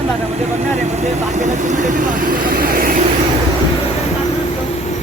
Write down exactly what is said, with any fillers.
भागामध्ये बघणार आहे, म्हणजे बागेला तुम्ही